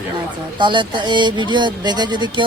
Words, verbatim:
আচ্ছা, তাহলে এই ভিডিও দেখে যদি কেউ